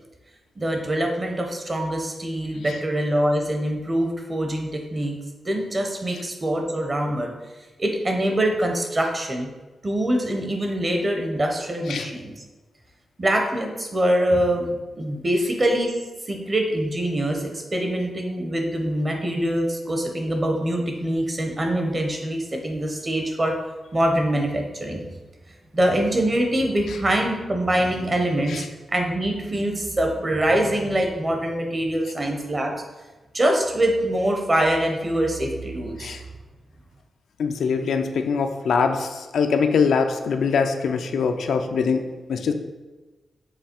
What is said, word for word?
The development of stronger steel, better alloys, and improved forging techniques didn't just make swords or armor, it enabled construction, tools, and even later industrial machines. Blacksmiths were uh, basically secret engineers experimenting with the materials, gossiping about new techniques, and unintentionally setting the stage for modern manufacturing. The ingenuity behind combining elements and heat feels surprising like modern material science labs, just with more fire and fewer safety rules. Absolutely. And speaking of labs, alchemical labs, doubled as chemistry workshops, breathing,